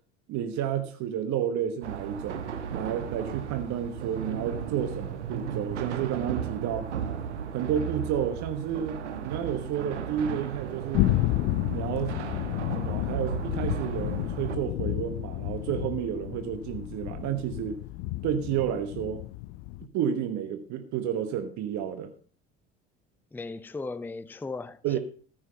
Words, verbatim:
你现在处理的肉类是哪一种，来来去判断说你要做什么步骤。像是刚刚提到很多步骤，像是你刚刚有说的，第一个一开始就是你要什么，还有一开始有人会做回温嘛，然后最后面有人会做静置嘛，但其实对肌肉来说，不一定每个步骤都是很必要的。没错，没错。而且